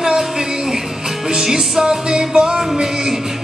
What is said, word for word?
Nothing, but she's something for me.